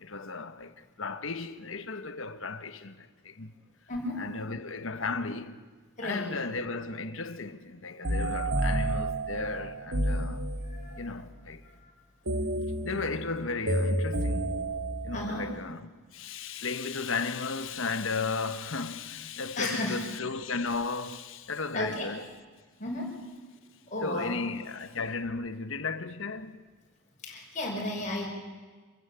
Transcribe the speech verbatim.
It was a like plantation. It was like a plantation type thing, and uh, Mm-hmm. with, with my family. And Right. uh, there were some interesting things. Like uh, there were a lot of animals there, and uh, you know, like there were. It was very uh, interesting. You know, like Uh-huh. uh, playing with those animals and uh, uh, plucking those fruits and all. That was very good. Okay. Mm-hmm. Oh So, any wow. uh, childhood memories you did like to share? Yeah, when I, I